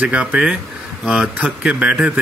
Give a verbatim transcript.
जगह पे थक के बैठे थे।